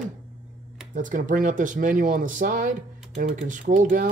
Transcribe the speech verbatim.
That's going to bring up this menu on the side, and we can scroll down